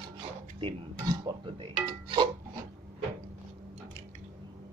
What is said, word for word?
team for today.